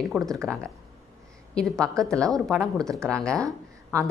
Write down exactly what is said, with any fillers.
கொடுத்துருக்குறாங்க. இது பக்கத்தில் ஒரு படம் கொடுத்துருக்குறாங்க. அந்த